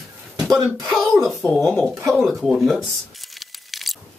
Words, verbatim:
But in polar form, or polar coordinates,